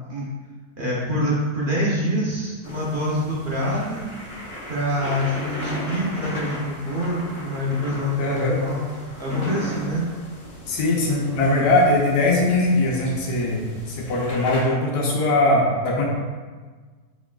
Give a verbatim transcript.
é, por, por dez dias, uma dose do bravo para substituir para perder o corpo, mas depois não quero, alguma coisa assim, né? Sim, sim. Na verdade, é de dez a quinze dias, né? Você, você pode tomar o dobro da sua... Da,